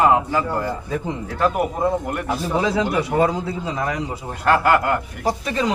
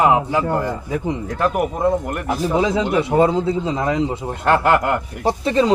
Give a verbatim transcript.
আপনার দয়া। দেখুন এটা তো অপরাধ বলে আপনি বলেছেন তো সবার মধ্যে কিন্তু নারায়ণ বসবাস প্রত্যেকের